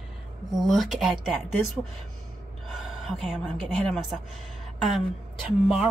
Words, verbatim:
Look at that. This will, okay, I'm, I'm getting ahead of myself. Um, tomorrow